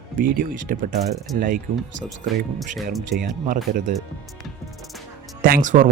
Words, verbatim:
Video ഇഷ്ടപ്പെട്ടാൽ ലൈക്കും സബ്സ്ക്രൈബും ഷെയറും ചെയ്യാൻ മറക്കരുത്. Thanks for